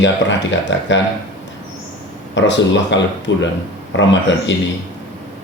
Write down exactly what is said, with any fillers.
Nggak pernah dikatakan Rasulullah kalau bulan Ramadan ini